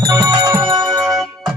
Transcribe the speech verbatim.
(no speech)